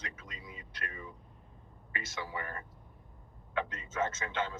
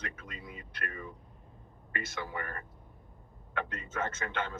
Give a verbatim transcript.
physically need to be somewhere at the exact same time as